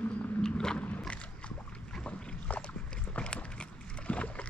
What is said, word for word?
(no speech)